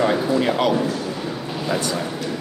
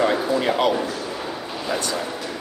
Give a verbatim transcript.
Iconia. Oh, that side.